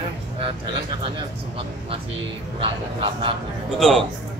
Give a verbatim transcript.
jalan katanya sempat masih kurang lancar. Betul.